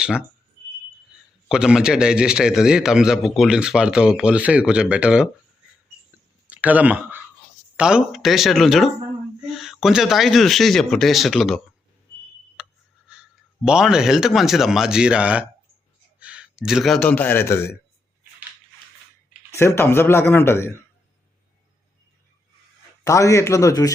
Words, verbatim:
కొంచెం మంచిగా డైజెస్ట్ అవుతుంది. థమ్స్ అప్ కూల్ డ్రింక్స్ వాటితో పోలిస్తే ఇది కొంచెం బెటర్ కదమ్మా. తాగు, టేస్ట్ ఎట్లా చూడు, కొంచెం తాగి చూసి చెప్పు టేస్ట్ ఎట్లదో. బాగుండే, హెల్త్కి మంచిదమ్మా. జీరా జీలకర్రతో తయారవుతుంది. సేమ్ థమ్స్ అప్ లాగానే ఉంటుంది. తాగి ఎట్లుందో చూసి